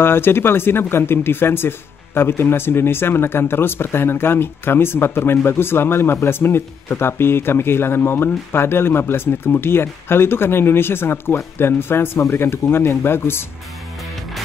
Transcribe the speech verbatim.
Uh, jadi Palestina bukan tim defensif, tapi timnas Indonesia menekan terus pertahanan kami. Kami sempat bermain bagus selama lima belas menit, tetapi kami kehilangan momen pada lima belas menit kemudian. Hal itu karena Indonesia sangat kuat dan fans memberikan dukungan yang bagus.